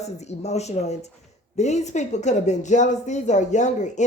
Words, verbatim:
is emotional. And these people could have been jealous. These are younger